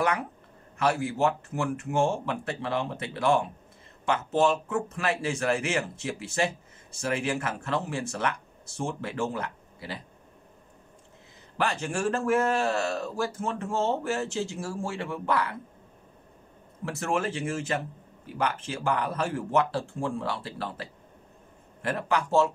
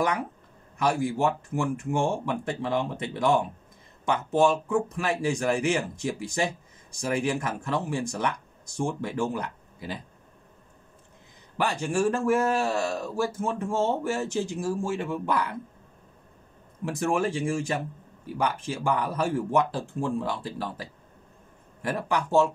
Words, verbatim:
lắng hơi vì vót nguồn ngố bằng tích mà đong bằng tích mà đong và Paul group này này giải riêng chia bị xe giải riêng thằng khăn miền sả lạ suốt bể đông lại cái này bà chữ ngữ đang về về nguồn ngố về chơi chữ ngữ mũi là với bạn mình sẽ lấy chữ ngữ chăng bị bạn chia bà hơi bị vót ở nguồn mà đong tích đong tích thế là Paul